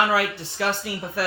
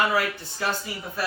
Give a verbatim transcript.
Downright disgusting, pathetic.